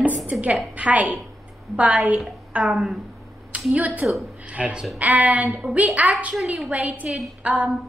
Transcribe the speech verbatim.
to get paid by um, YouTube. That's it. And we actually waited um,